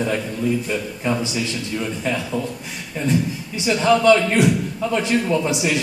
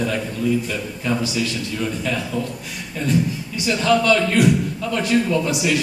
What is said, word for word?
I can lead the conversation to you and Hal. And he said, how about you, how about you go up on stage